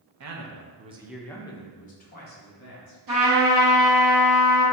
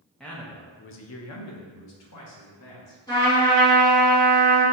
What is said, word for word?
Annabelle, who was a year younger than you, was twice as advanced.